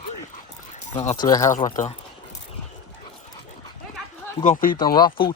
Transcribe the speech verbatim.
No, to their house right there. We're gonna feed them raw food